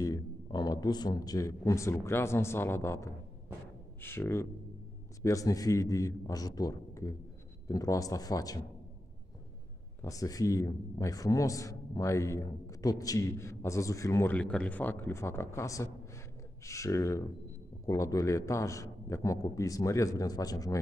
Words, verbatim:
am adus-o, ce, cum se lucrează în sala dată și sper să ne fie de ajutor, că pentru asta facem. Ca să fie mai frumos, mai tot ce ați văzut filmările care le fac, le fac acasă și acolo la doilea etaj, de acum copiii sunt măreți, vrem să facem și noi